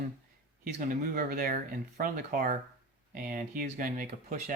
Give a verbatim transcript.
He's going to move over there in front of the car, and he is going to make a push